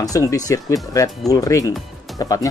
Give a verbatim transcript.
langsung di sirkuit Red Bull Ring, tepatnya